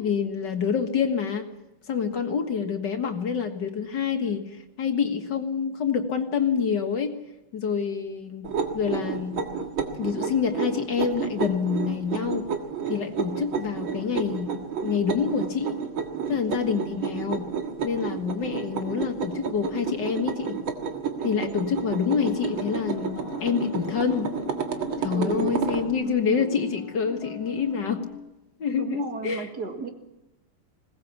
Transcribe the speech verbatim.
vì là đứa đầu tiên mà. Xong rồi con út thì là đứa bé bỏng nên là đứa thứ hai thì hay bị không không được quan tâm nhiều ấy. Rồi rồi là ví dụ sinh nhật hai chị em lại gần ngày nhau thì lại tổ chức vào cái ngày ngày đúng của chị. Tức là gia đình thì nghèo nên là bố mẹ muốn là tổ chức gộp hai chị em ấy chị, thì lại tổ chức vào đúng ngày chị, thế là em bị tủi thân. Trời ơi, xem như, như nếu là chị chị cứ chị nghĩ nào. Đúng rồi, mà kiểu